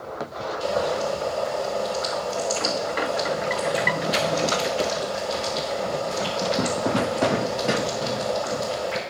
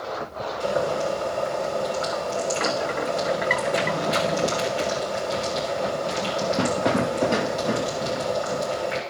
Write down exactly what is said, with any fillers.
(no speech)